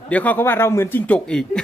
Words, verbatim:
เดี๋ยวเขาก็ว่าเราเหมือนจิ้งจกอีก